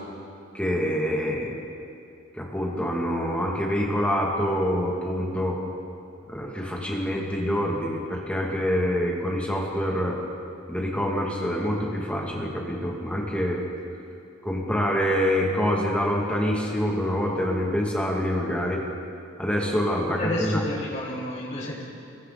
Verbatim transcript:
che, che appunto hanno anche veicolato appunto eh, più facilmente gli ordini, perché anche con i software dell'e-commerce è molto più facile, capito? Anche comprare cose da lontanissimo, che una volta erano impensabili magari, adesso la, la catena...